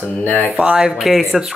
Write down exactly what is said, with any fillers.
Next five K subscribers.